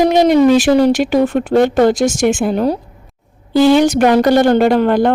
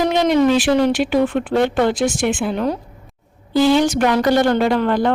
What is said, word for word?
రీసెంట్గా నేను మీషో నుంచి టూ ఫుట్ వేర్ పర్చేస్ చేశాను. ఈ హీల్స్ బ్రౌన్ కలర్ ఉండడం వల్ల